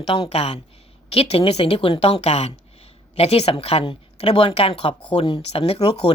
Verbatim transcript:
ต้องการคิดถึงในสิ่งที่คุณต้องการและที่สำคัญกระบวนการขอบคุณสำนึกรู้คุณ